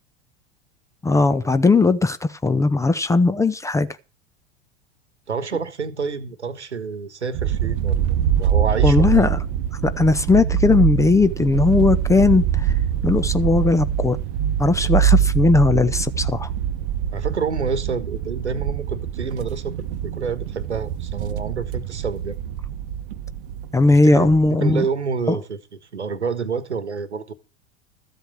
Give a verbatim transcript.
اه وبعدين الواد ده اختفى والله، ما اعرفش عنه اي حاجه. متعرفش هو راح فين؟ طيب متعرفش سافر فين ولا هو عايش والله ولا انا ايه؟ انا أنا سمعت كده من بعيد ان هو كان له اصابه وهو بيلعب كوره، ما اعرفش بقى خف منها ولا لسه بصراحه. انا فاكر امه يا اسطى، دايما امه كانت بتيجي المدرسه وكانت كل العيال بتحبها، بس انا عمري ما فهمت السبب يعني. يا عم هي تفتكر امه ممكن نلاقي أم... امه في, في, في الارجاء دلوقتي ولا هي برضه؟